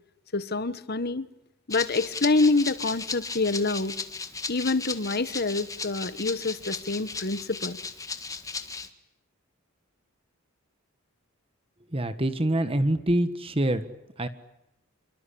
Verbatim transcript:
So sounds funny, but explaining the concept aloud, even to myself, uh, uses the same principle. Yeah, teaching an empty chair. I